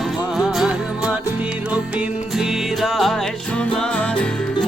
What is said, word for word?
আমার মাটির পিঞ্জিরায় সোনার